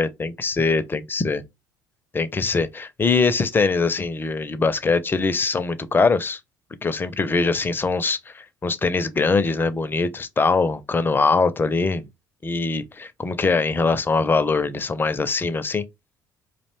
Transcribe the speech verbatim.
É, tem que ser, tem que ser, tem que ser. E esses tênis, assim, de, de basquete, eles são muito caros? Porque eu sempre vejo, assim, são uns, uns tênis grandes, né, bonitos, tal, cano alto ali. E como que é em relação a valor? Eles são mais acima, assim?